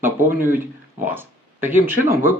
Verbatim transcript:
наповнюють вас. Таким чином ви